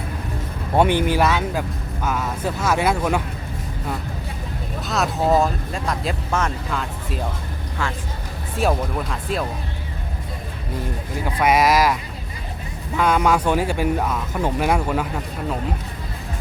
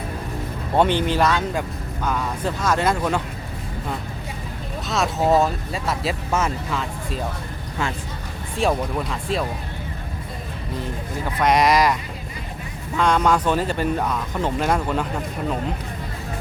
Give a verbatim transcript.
เพราะมีมีร้านแบบอ่าเสื้อผ้าด้วยนะทุกคนเนาะผ้าทอและตัดเย็บบ้านหาดเสี่ยวหาดเสี่ยวทุกคนหาดเสี่ยวนี่เป็นกาแฟมามาโซนนี้จะเป็นอ่าขนมเลยนะทุกคนเนาะขนม